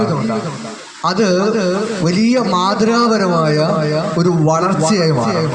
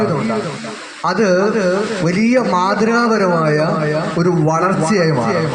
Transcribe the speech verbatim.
അത് വലിയ മാതൃകാപരമായ ഒരു വളർച്ചയായി മാറും.